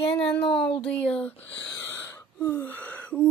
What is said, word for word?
Yine ne oldu ya?